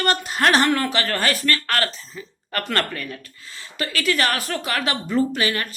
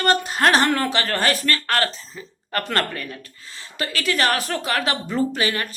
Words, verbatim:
Third हम लोगों का जो है इसमें अर्थ है अपना प्लेनेट, तो it is also called the blue planet.